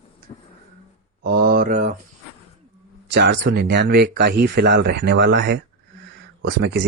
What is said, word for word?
और चार सौ निन्यानवे का ही फिलहाल रहने वाला है, उसमें किसी